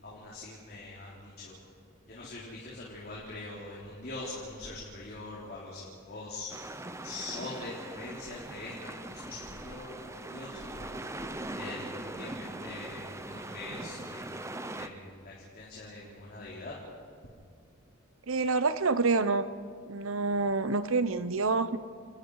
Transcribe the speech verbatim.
Aún así me han dicho, yo no soy religiosa, pero igual creo en un Dios o en un ser superior o algo así. ¿Vos sos de creencia, crees en un ser superior, Dios? Eh, ¿Crees en la existencia de una deidad? Eh, la verdad es que no creo, no. No, no creo ni en Dios,